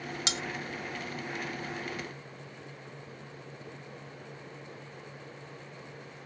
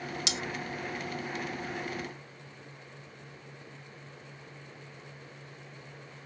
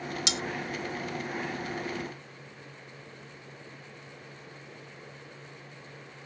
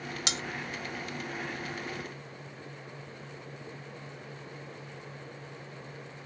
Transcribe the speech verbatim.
(no speech)